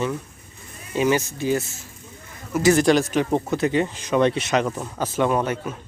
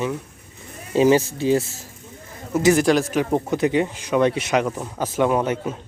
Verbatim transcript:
M S D S digital স্কুলের পক্ষ থেকে সবাইকে স্বাগতম। আসসালামু আলাইকুম।